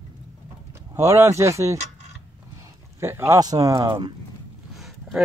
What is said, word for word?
Hold on, Jesse. Okay, awesome.